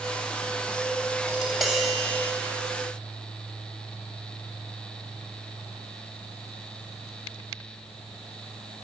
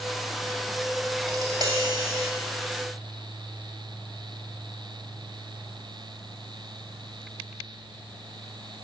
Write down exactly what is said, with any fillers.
(no speech)